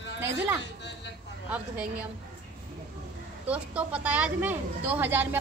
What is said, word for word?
नहीं धुला, अब धोएंगे हम। दोस्तों पता है आज मैं दो हजार में